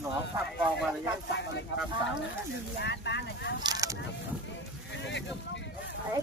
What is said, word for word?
หนองขับกองมาเลยครับบ้านบ้าน